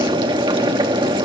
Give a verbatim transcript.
(no speech)